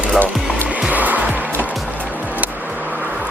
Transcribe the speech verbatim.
เรา